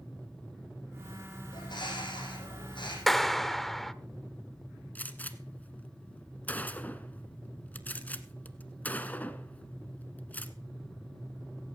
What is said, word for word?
(no speech)